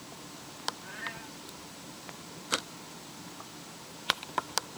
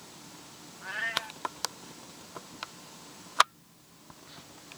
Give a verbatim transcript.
(no speech)